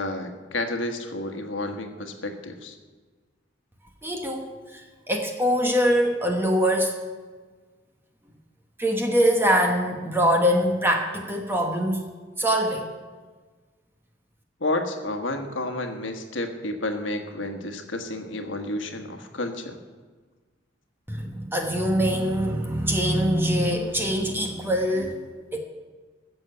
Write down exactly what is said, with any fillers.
a catalyst for evolving perspectives. Me too. Exposure uh, lowers prejudice and broaden practical problem solving. What's a one common misstep people make when discussing evolution of culture? Assuming change change equal